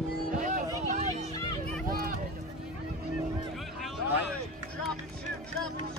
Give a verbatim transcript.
Right.